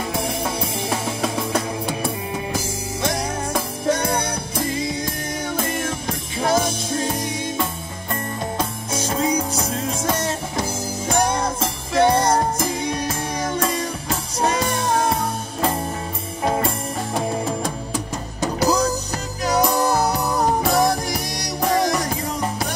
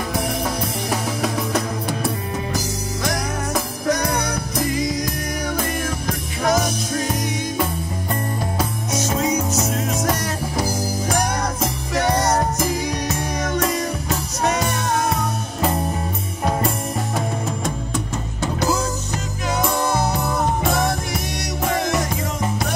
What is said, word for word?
(no speech)